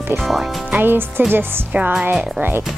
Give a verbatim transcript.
before. I used to just draw it like